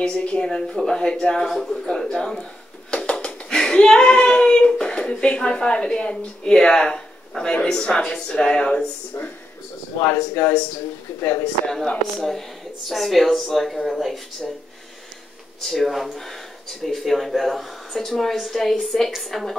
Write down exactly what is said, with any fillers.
Music in and put my head down. I've got it done. Yay! The big high five at the end. Yeah. I mean, this time yesterday I was white as a ghost and could barely stand up, yeah, yeah. so it just so, feels like a relief to to um to be feeling better. So tomorrow's day six and we're